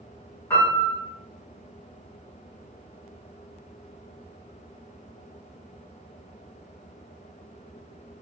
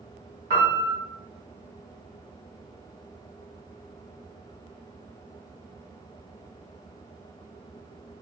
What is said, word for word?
(no speech)